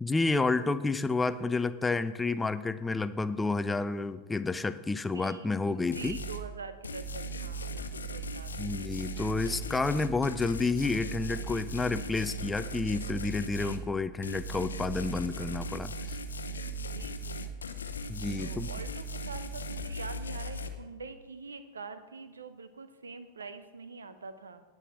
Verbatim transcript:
जी, Alto की शुरुआत मुझे लगता है एंट्री मार्केट में लगभग दो हज़ार के दशक की शुरुआत में हो गई थी। दो हज़ार के दशक, हाँ बिल्कुल सही कहा आपने। जी, तो इस कार ने बहुत जल्दी ही एट हंड्रेड को इतना रिप्लेस किया कि फिर धीरे धीरे उनको एट हंड्रेड का उत्पादन बंद करना पड़ा। जी, तो और इसके साथ साथ मुझे याद नहीं आ रहा है कि हुंडई की ही एक कार थी जो बिल्कुल सेम प्राइस में ही आता था।